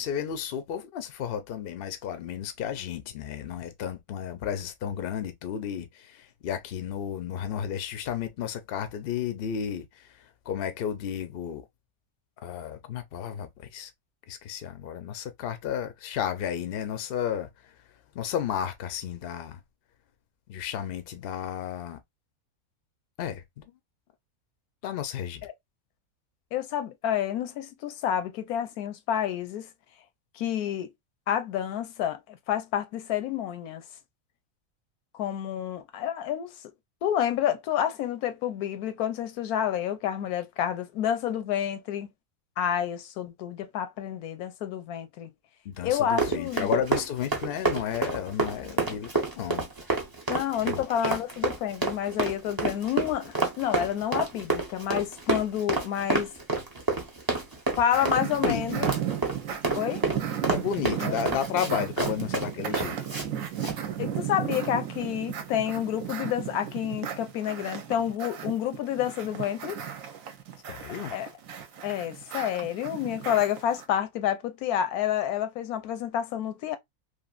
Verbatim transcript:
Você vê no sul, o povo dança forró também, mas claro, menos que a gente, né? Não é tanto, não é uma presença tão grande e tudo. E, e aqui no, no Nordeste, justamente nossa carta de, de como é que eu digo? Ah, como é a palavra, rapaz? Esqueci agora. Nossa carta chave aí, né? Nossa, nossa marca, assim, da, justamente da, é, da nossa região. Eu sabe, é, não sei se tu sabe que tem assim os países que a dança faz parte de cerimônias, como eu, eu não sei- tu lembra, tu assim no tempo bíblico, eu não sei se tu já leu que as mulheres ficavam dan- dança do ventre. Ai, eu sou doida para aprender dança do ventre. Eu Dança do acho ventre. Agora, a dança do ventre, né? Não é, ela não é bíblica, não. Não, eu não estou falando assim do ventre, mas aí eu estou dizendo uma. Não, ela não é bíblica, mas quando. Mas fala mais ou menos. Oi? É bonito, dá, dá trabalho pra dançar daquele jeito. E tu sabia que aqui tem um grupo de dança. Aqui em Campina Grande tem um, gu- um grupo de dança do ventre? Sério? É sério, minha colega faz parte, vai pro teatro. Ela, ela fez uma apresentação no teatro.